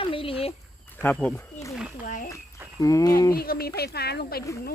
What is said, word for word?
มีหลีครับผมที่ดินสวยอืมนี่ก็มีไฟฟ้าลงไปถึงนู่น